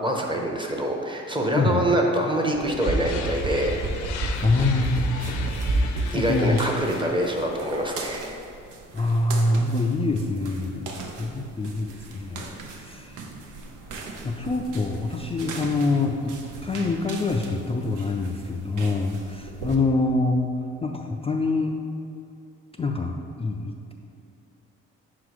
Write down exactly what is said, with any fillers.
ワンサがいるんですけど、そう裏側になるとあんまり行く人がいないみたいで、うん、意外とね隠れた名所だと思いますね。ああ、いいですね。いいですね。京都、私あのいっかいにかいぐらいしか行ったことがないんですけれども、あのなんか他になんかいい